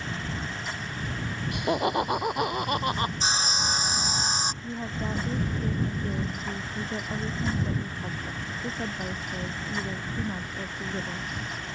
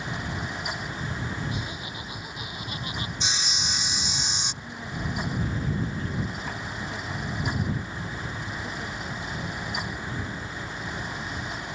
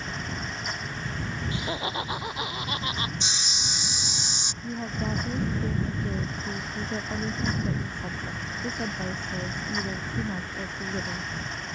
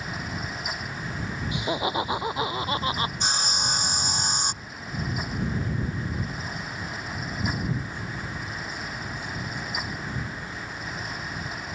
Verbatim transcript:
You have gathered in the game to gather everything that you can. This advice says you won't be knocked off the river.